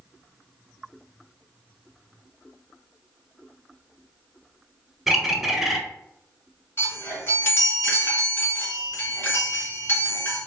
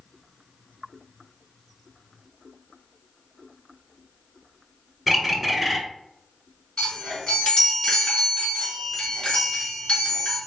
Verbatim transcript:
(no speech)